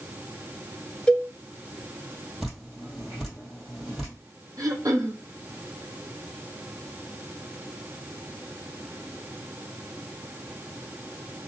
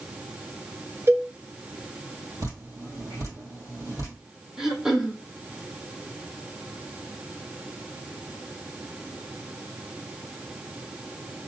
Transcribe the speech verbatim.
(no speech)